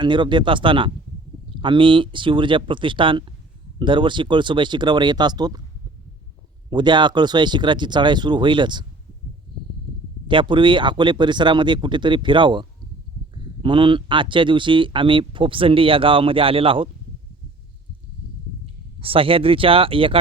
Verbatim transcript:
निरोप देत असताना आम्ही शिवऊर्जा प्रतिष्ठान दरवर्षी कळसूबाई शिखरावर येत असतो. उद्या कळसूबाई शिखराची चढाई सुरू होईलच. त्यापूर्वी अकोले परिसरामध्ये कुठेतरी फिरावं म्हणून आजच्या दिवशी आम्ही फोपसंडी या गावामध्ये आलेलो आहोत. सह्याद्रीच्या एका